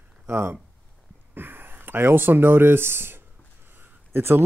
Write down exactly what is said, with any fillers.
Um, I also notice it's a